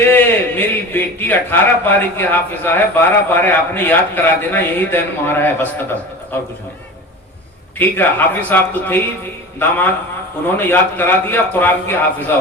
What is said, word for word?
मेरी बेटी अठारह पारी की हाफिजा है, बारह पारे आपने याद करा देना, यही दिन मारा है, बस खत्म, और कुछ नहीं। ठीक है, हाफिज साहब तो थे ही दामाद, उन्होंने याद करा दिया, कुरान की हाफिजा